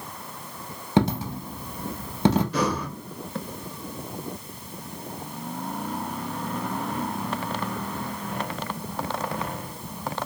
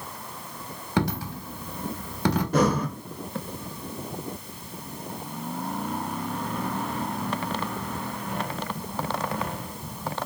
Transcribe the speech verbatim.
(no speech)